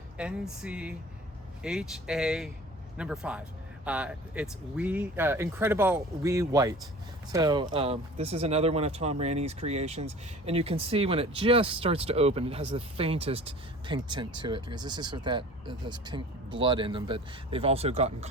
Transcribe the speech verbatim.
N C H A number five. Uh, it's we uh, Incredible Wee White. So um, this is another one of Tom Ranney's creations, and you can see when it just starts to open, it has the faintest pink tint to it, because this is with that those pink blood in them, but they've also gotten